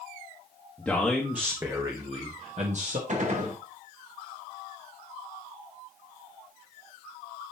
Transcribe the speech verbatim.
Dine sparingly and sup.